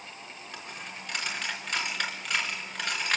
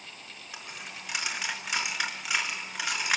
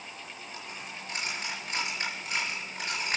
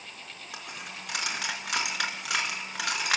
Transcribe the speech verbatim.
(no speech)